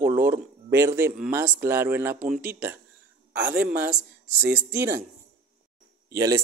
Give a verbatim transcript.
color verde más claro en la puntita. Además, se estiran. Y al